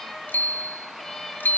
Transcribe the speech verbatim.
(no speech)